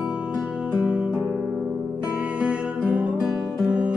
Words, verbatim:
(no speech)